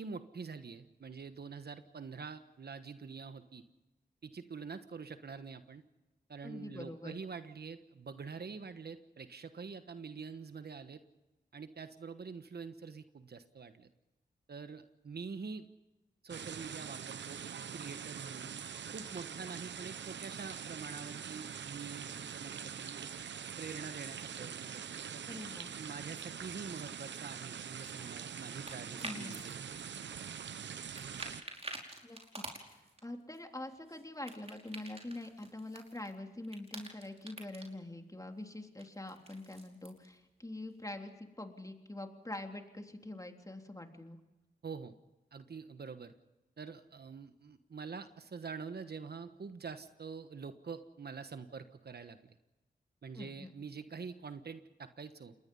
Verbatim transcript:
ती मोठी झाली आहे. म्हणजे दोन हजार पंधरा ला जी दुनिया होती, तिची तुलनाच करू शकणार नाही आपण. कारण अगदी बरोबर. लोकही वाढली आहेत, बघणारेही वाढलेत, प्रेक्षकही आता मिलियन्समध्ये आलेत आणि त्याचबरोबर इन्फ्लुएन्सर्सही खूप जास्त वाढलेत. तर मीही सोशल मीडिया वापरतो एक क्रिएटर म्हणून. खूप मोठा नाही, पण एक छोट्याशा प्रमाणावरती मी त्याच्यामध्ये कसं प्रेरणा देण्याचा प्रयत्न करतो. तर अरे वाह! माझ्यासाठीही महत्त्वाचं आहे, म्हणजे असं म्हणावं माझी हं, प्रायव्हसी हं. म्हणजे. नक्कीच. अ, तर असं कधी वाटलं का तुम्हाला, की नाही आता मला प्रायव्हसी मेंटेन करायची गरज आहे किंवा विशेष अशा आपण काय म्हणतो, की प्रायव्हसी पब्लिक किंवा प्रायव्हेट कशी ठेवायचं असं वाटलं? हो, हो. अगदी बरोबर. तर अं, म मला असं जाणवलं जेव्हा खूप जास्त लोकं मला संपर्क करायला लागले. म्हणजे हं, हं. मी जे काही कंटेंट टाकायचो